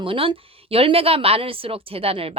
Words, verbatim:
나무는 열매가 많을수록 제단을